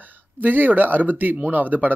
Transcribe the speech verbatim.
விஜயோட அறுபத்தி மூணாவது படம்